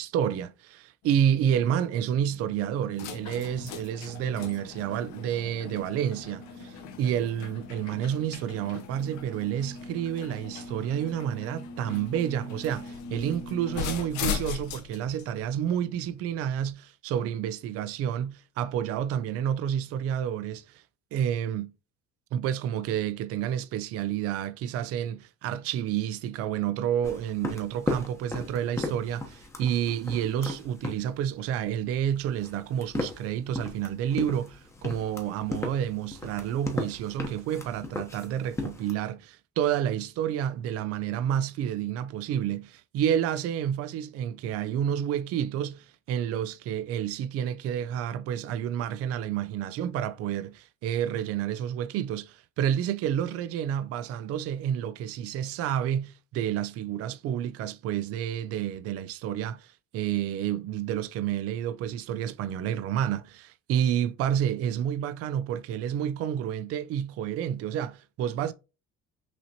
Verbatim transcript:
historia. Y, y el man es un historiador, él, él es, él es de la Universidad Val- de, de Valencia. Y el, el man es un historiador, parce, pero él escribe la historia de una manera tan bella. O sea, él incluso es muy juicioso porque él hace tareas muy disciplinadas sobre investigación, apoyado también en otros historiadores. em, pues como que, que tengan especialidad quizás en archivística o en otro, en, en otro campo pues dentro de la historia y, y él los utiliza pues, o sea, él de hecho les da como sus créditos al final del libro como a modo de demostrar lo juicioso que fue para tratar de recopilar toda la historia de la manera más fidedigna posible. Y él hace énfasis en que hay unos huequitos en los que él sí tiene que dejar, pues hay un margen a la imaginación para poder eh, rellenar esos huequitos. Pero él dice que él los rellena basándose en lo que sí se sabe de las figuras públicas, pues de, de, de la historia, eh, de los que me he leído, pues historia española y romana. Y, parce, es muy bacano porque él es muy congruente y coherente. O sea, vos vas